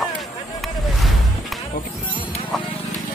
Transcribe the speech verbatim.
okay